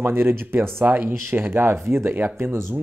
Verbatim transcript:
maneira de pensar e enxergar a vida é apenas um